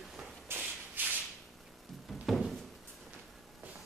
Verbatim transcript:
(no speech)